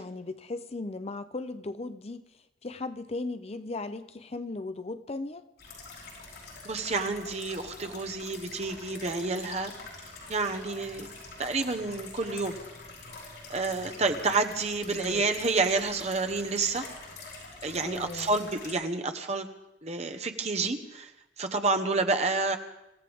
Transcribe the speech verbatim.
يعني بتحسي إن مع كل الضغوط دي في حد تاني بيدّي عليكِ حِمل وضغوط تانية؟ بُصّي، عندي أخت جوزي بتيجي بعيالها يعني تقريبًا كل يوم، آآ ت تعدّي بالعيال، هي عيالها صغيرين لسه، يعني إمم. أطفال ب يعني أطفال ل في الKG، فطبعًا دول بقى